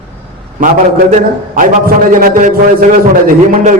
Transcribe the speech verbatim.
महाभारत कळते ना, आई बाप सोडायचे, नातेवाईक सोडायचे, सगळं सोडायचे, हे मंडळ